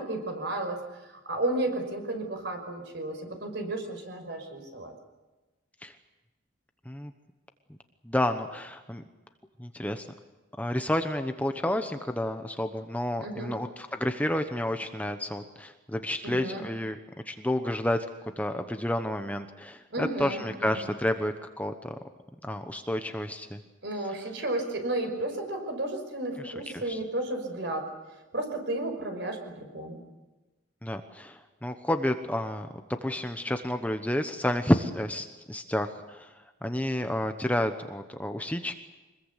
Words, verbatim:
ей понравилось, а у нее картинка неплохая получилась, и потом ты идешь и начинаешь дальше рисовать. М, да, ну, м, интересно. А, рисовать у меня не получалось никогда особо, но именно Мгм. вот фотографировать мне очень нравится. Вот запечатлеть Мгм. и очень долго ждать какой-то определенный момент. Это тоже, мне Мгм. кажется, требует какого-то а, устойчивости Ну, усидчивости. Ну и плюс это художественный и вкус и усидчивости. тоже взгляд. Просто ты его проявляешь по-другому. Да. Ну, хобби, а, вот, допустим, сейчас много людей в социальных с- э, с- сетях, они а, теряют вот, а, усидч-